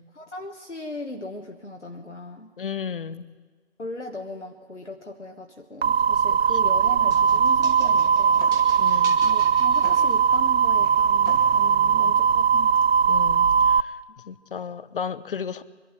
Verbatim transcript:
화장실이 너무 불편하다는 거야. 음. 벌레 너무 많고 이렇다고 해 가지고 사실 그 여행을 되게 힘들었는데 음. 어 화장실이 있다는 거에 일단 나는 만족하고. 음. 진짜 난 그리고 서